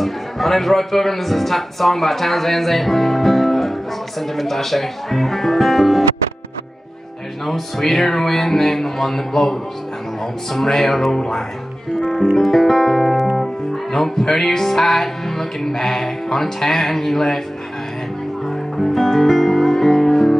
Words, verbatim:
My name's Roy Pilgrim. This is a song by Townes Van Zandt. Uh, Sentiment Dache. There's no sweeter wind than the one that blows down the lonesome railroad line. No prettier sight than looking back on a town you left behind.